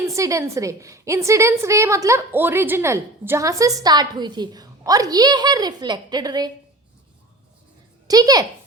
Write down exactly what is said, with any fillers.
Incidence रे। Incidence रे मतलब ओरिजिनल, जहां से स्टार्ट हुई थी, और ये है रिफ्लेक्टेड रे। ठीक है,